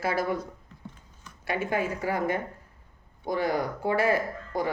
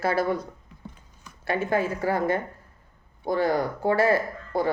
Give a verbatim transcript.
கடவுள் கண்டிப்பாக இருக்கிறாங்க. ஒரு கொடை ஒரு